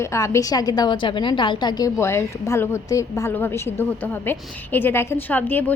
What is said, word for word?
বেশি আগে দেওয়া যাবে না, ডালটা আগে বয়েল ভালো হতে ভালোভাবে সিদ্ধ হতে হবে। এই যে দেখেন সব দিয়ে